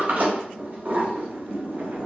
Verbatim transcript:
(no speech)